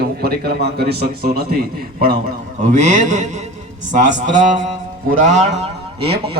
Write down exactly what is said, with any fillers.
હું પરિક્રમા કરી શકતો નથી, પણ વેદ શાસ્ત્ર પુરાણ એમ